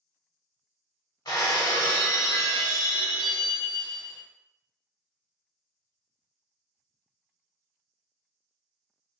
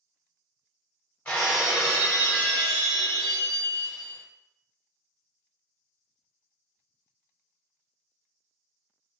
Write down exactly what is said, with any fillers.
(no speech)